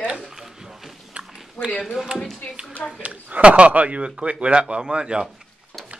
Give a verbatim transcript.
William, you want Mummy to do some crackers? Oh, you were quick with that one, weren't you?